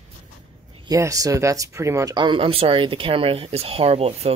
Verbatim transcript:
yeah, so that's pretty much, I'm, I'm sorry, the camera is horrible at focusing.